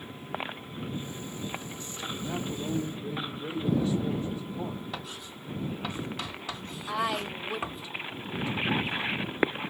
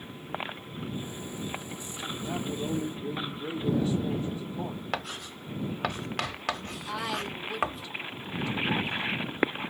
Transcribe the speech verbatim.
That would only bring greater misfortunes upon you. I wouldn't.